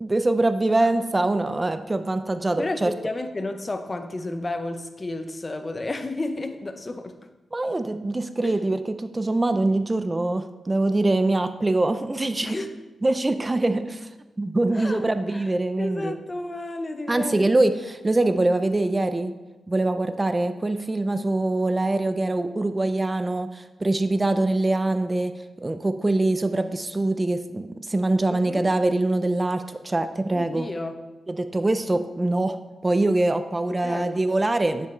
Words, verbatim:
di sopravvivenza uno è più Però avvantaggiato, certo. effettivamente non so quanti survival skills potrei avere da solo. Ma io de- discreti, perché tutto sommato ogni giorno, devo dire, mi applico nel cer- nel cercare di sopravvivere, quindi... Esatto, male, ti Anzi, che prego. lui, lo sai che voleva vedere ieri? Voleva guardare quel film sull'aereo che era u- uruguaiano, precipitato nelle Ande, eh, con quelli sopravvissuti che s- si mangiavano i Mhm. cadaveri l'uno dell'altro. Cioè, te prego. Oddio, Gli ho detto questo, no. Poi io che ho ti paura di prego. volare,